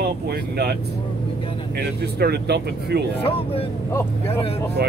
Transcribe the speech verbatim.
Pump went nuts, and it just started dumping fuel. So then, oh, got it.